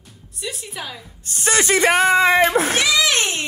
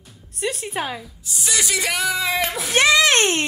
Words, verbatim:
Sushi time! Sushi time! Yay!